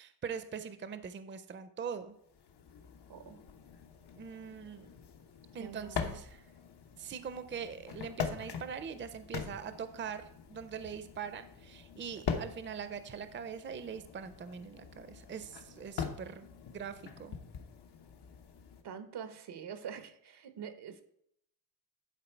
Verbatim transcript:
Pero específicamente sí muestran todo. Oh. Mm, entonces, sí, como que le empiezan a disparar y ella se empieza a tocar donde le disparan y al final agacha la cabeza y le disparan también en la cabeza. Es súper gráfico. Tanto así, o sea, es,